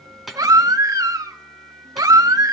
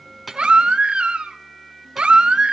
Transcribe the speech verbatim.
(no speech)